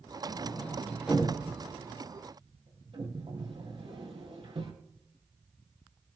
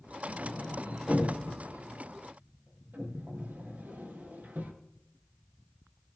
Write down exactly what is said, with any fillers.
(no speech)